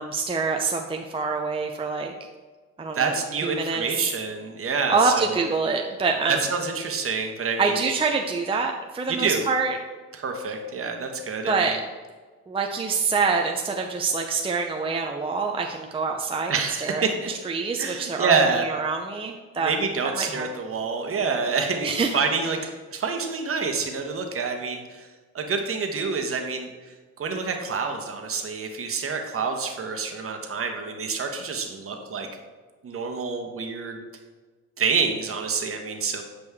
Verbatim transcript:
um, stare at something far away for, like, I don't know, That's a new few minutes. information. Yeah, I'll have to so Google it, but, that um, sounds interesting, but I I mean do try to do that for the You most do? part. Perfect, yeah, that's good, I But, mean like you said, instead of just, like, staring away at a wall, I can go outside and stare at the trees, which there are many Yeah. around me. That Maybe that don't might stare help. at the wall. Yeah, I mean, finding, like find something nice, you know, to look at. I mean, a good thing to do is, I mean, going to look at clouds, honestly. If you stare at clouds for a certain amount of time, I mean, they start to just look like normal, weird things, honestly, I mean, so